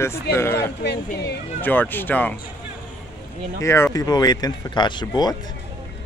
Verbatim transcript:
This is the Georgetown. Here are people waiting to catch the boat.